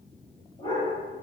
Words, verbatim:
(no speech)